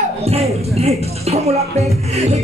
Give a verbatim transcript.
Hey, hey, come on up, man.